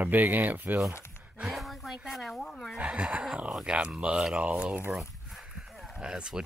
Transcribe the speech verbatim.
A big ant field. They don't look like that at Walmart. Oh, got mud all over them. That's what